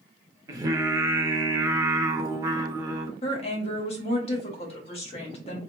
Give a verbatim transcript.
Her anger was more difficult of restraint than